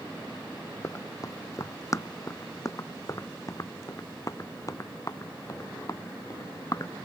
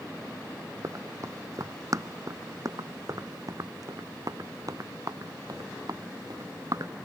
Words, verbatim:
(no speech)